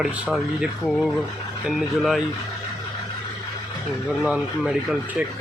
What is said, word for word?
ਸਾਲ ਜੀ ਦੇ ਭੋਗ ਤਿੰਨ ਜੁਲਾਈ ਗੁਰੂ ਨਾਨਕ ਮੈਡੀਕਲ ਚੈੱਕ